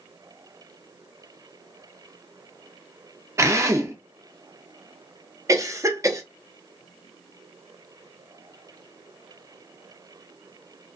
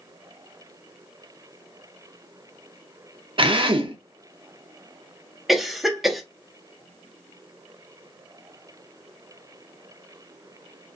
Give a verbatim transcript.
(no speech)